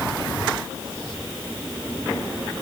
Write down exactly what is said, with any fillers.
(no speech)